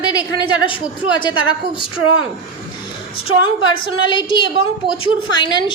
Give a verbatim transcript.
আমাদের এখানে যারা শত্রু আছে তারা খুব স্ট্রং স্ট্রং পার্সোনালিটি এবং প্রচুর ফাইন্যান্স